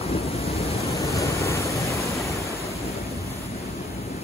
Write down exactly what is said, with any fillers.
(no speech)